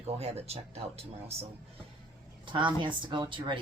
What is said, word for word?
go have it checked out tomorrow. So Tom has to go to ready.